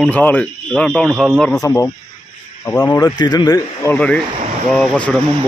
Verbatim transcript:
Town hall ഇതാണ് town hall എന്ന് പറഞ്ഞ സംഭവം. അപ്പോൾ നമ്മളിവിടെ എത്തിയിട്ടുണ്ട് ഓൾറെഡി. അപ്പോൾ കുറച്ചുകൂടെ മുമ്പ്